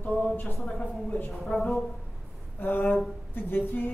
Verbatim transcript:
to často takhle funguje, že opravdu ty děti